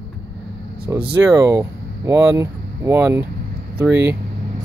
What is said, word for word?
So zero, one, one, three,